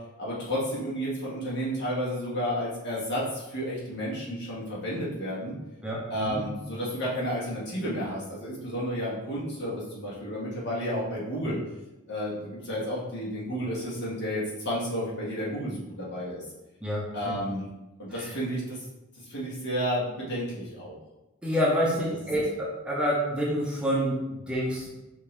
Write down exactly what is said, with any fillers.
aber trotzdem irgendwie jetzt von Unternehmen teilweise sogar als Ersatz für echte Menschen schon verwendet werden, Ja. ähm, sodass du gar keine Alternative mehr hast. Also, insbesondere ja im Kundenservice zum Beispiel oder mittlerweile ja auch bei Google. Äh, da gibt's ja jetzt auch die den Google Assistant, der jetzt zwangsläufig bei jeder Google-Suche dabei ist. Ja. Ähm, und das finde ich das das finde ich sehr bedenklich auch. Ja, weißt du, Das ey, a aber wenn du von denkst